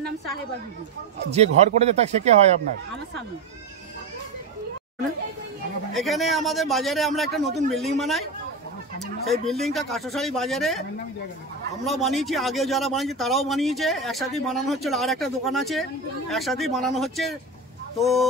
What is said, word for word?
নাম সাহেবা বিবি। যে ঘর করেছে তা সে কে হয় আপনার? আমার স্বামী। এখানে আমাদের বাজারে আমরা একটা নতুন বিল্ডিং বানাই, সেই বিল্ডিংটা কাঁসাশাড়ি বাজারে আমরাও বানিয়েছি, আগে যারা বানিয়েছে তারাও বানিয়েছে, একসাথেই বানানো হচ্ছে। আর একটা দোকান আছে, একসাথেই বানানো হচ্ছে। তো